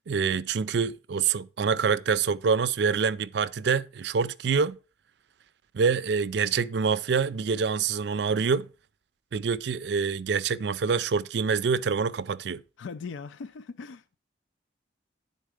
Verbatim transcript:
E, çünkü o so- ana karakter Sopranos verilen bir partide şort giyiyor ve e, gerçek bir mafya bir gece ansızın onu arıyor ve diyor ki e, gerçek mafyalar şort giymez diyor ve telefonu kapatıyor. Hadi ya.